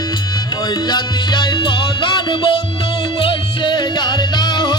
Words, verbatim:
ওই জাতিয়াই পরাণ বন্ধু বসে গার